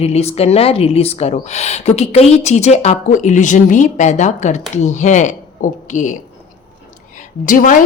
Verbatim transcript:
Release करना है, release करो, क्योंकि कई चीजें आपको इल्यूजन भी पैदा करती हैं। Okay, divine